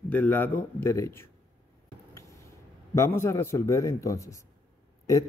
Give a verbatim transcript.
del lado derecho. Vamos a resolver entonces.